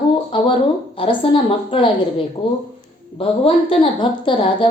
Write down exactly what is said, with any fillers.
ಅವರು ಅರಸನ ಮಕ್ಕಳಾಗಿರಬೇಕು, ಭಗವಂತನ ಭಕ್ತರಾದ